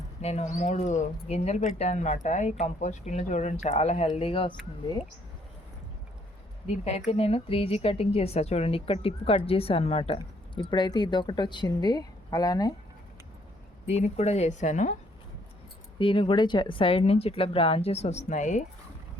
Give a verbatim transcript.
నేను మూడు గింజలు పెట్టాను అనమాట. ఈ కంపోస్ట్ గిన్నె చూడండి చాలా హెల్దీగా వస్తుంది. దీనికైతే నేను త్రీ జీ కటింగ్ చేస్తాను చూడండి, ఇక్కడ టిప్ కట్ చేశాను అనమాట. ఇప్పుడైతే ఇదొకటి వచ్చింది, అలానే దీనికి కూడా చేశాను. దీనికి కూడా సైడ్ నుంచి ఇట్లా బ్రాంచెస్ వస్తున్నాయి.